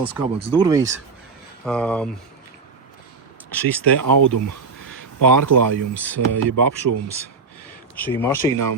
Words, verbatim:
Skabats durvīs. Um, šis te auduma pārklājums, jeb apšūms šīm mašīnām